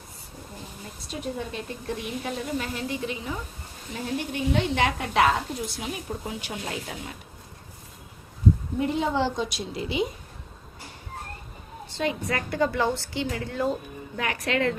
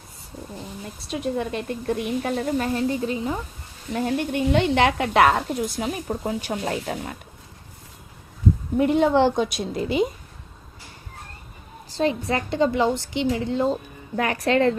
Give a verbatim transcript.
So next వచ్చేసరికి అయితే green colour, mehndi green. Mehndi గ్రీన్లో ఇందాక డార్క్ చూసినాము, ఇప్పుడు కొంచెం లైట్ అనమాట. మిడిల్లో వర్క్ వచ్చింది ఇది. సో ఎగ్జాక్ట్గా బ్లౌజ్కి మిడిల్లో బ్యాక్ సైడ్